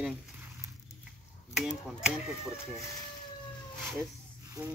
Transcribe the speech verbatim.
Miren, bien contentos porque es